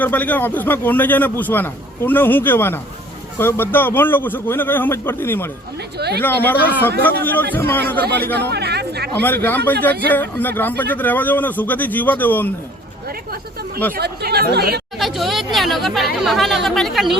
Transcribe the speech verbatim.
નગરપાલિકા ઓફિસમાં કોણને જઈને પૂછવાના, કોણને હું કહેવાના, બધા અભણ લોકો છે, કોઈને કઈ સમજ પડતી નહીં મળે. એટલે અમારો તો સખત વિરોધ છે મહાનગરપાલિકાનો. અમારી ગ્રામ પંચાયત છે, અમને ગ્રામ પંચાયત રહેવા દેવો અને સુખેથી જીવવા દેવો અમને. બસ જોયું જ નહીં. નગરપાલિકા મહાનગરપાલિકા